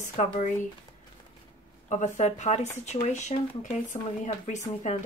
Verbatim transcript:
discovery of a third-party situation. Okay, some of you have recently found